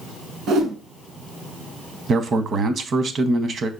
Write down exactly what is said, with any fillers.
Therefore, grants first administra-